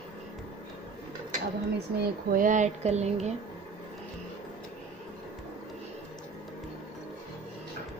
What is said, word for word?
अब हम इसमें ये खोया ऐड कर लेंगे।